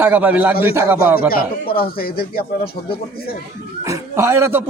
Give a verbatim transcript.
টাকা পাবি, লাখ দুই টাকা পাওয়ার কথা। আটক করা হচ্ছে, এদের কি আপনারা সহ্য করতেছেন? হ্যাঁ, এটা তো